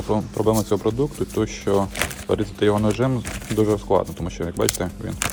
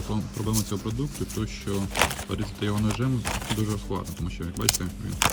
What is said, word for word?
Проблема цього продукту, то що парити його ножем дуже складно, тому що, як бачите, він